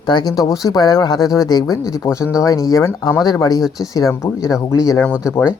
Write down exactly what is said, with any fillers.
তারা কিন্তু অবশ্যই পায়রাগুলো হাতে ধরে দেখবেন, যদি পছন্দ হয় নিয়ে যাবেন। আমাদের বাড়ি হচ্ছে শ্রীরামপুর, যেটা হুগলি জেলার মধ্যে পড়ে।